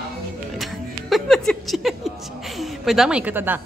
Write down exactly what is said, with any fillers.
Păi da, măi, că ta da.